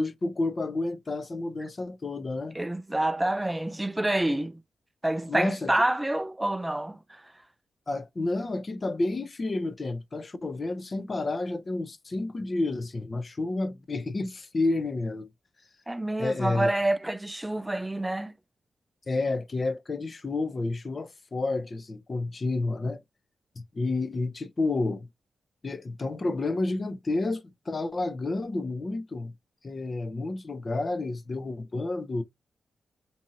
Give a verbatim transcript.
para o corpo aguentar essa mudança toda, né? Exatamente. E por aí? Está tá instável aqui... ou não? Ah, não, aqui está bem firme o tempo. Está chovendo sem parar, já tem uns cinco dias, assim. Uma chuva bem firme mesmo. É mesmo, é, agora é época de chuva aí, né? É, que é época de chuva, e chuva forte, assim, contínua, né? E, e tipo, tá um problema gigantesco, tá alagando muito, é, muitos lugares, derrubando